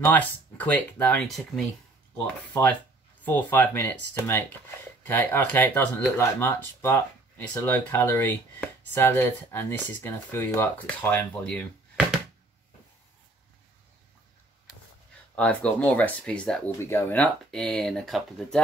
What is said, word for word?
Nice, quick. That only took me, what, five, four or five minutes to make. Okay, okay, it doesn't look like much, but it's a low calorie salad, and this is going to fill you up because it's high in volume. I've got more recipes that will be going up in a couple of days.